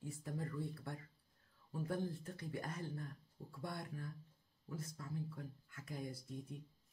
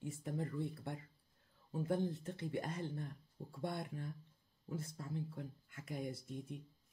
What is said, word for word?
يستمر ويكبر، ونضل نلتقي بأهلنا وكبارنا ونسمع منكن حكاية جديدة.